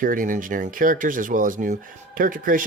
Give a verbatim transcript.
security and engineering characters, as well as new character creation